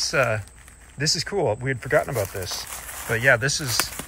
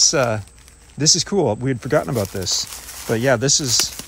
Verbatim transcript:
Uh, this is cool. We had forgotten about this. But yeah, this is